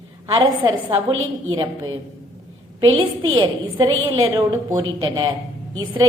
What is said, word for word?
அரசர் சவுலின் இறப்பு. பெலிஸ்தியர் இஸ்ரவேலரோடு போரிட்டனர். இஸ்ரவேல்